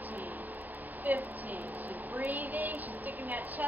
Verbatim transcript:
fifteen. She's breathing. She's sticking that chest